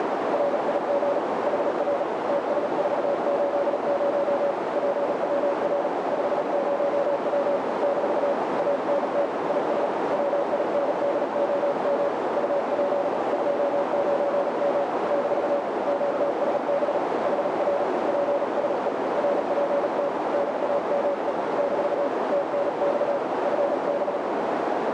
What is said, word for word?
(no speech)